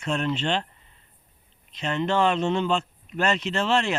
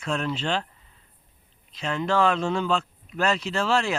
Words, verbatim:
karınca. Kendi ağırlığının bak belki de var ya